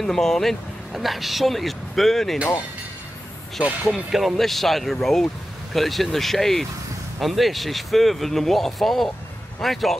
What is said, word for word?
in the morning and that sun is burning hot. So I've come get on this side of the road because it's in the shade, and this is further than what I thought. I thought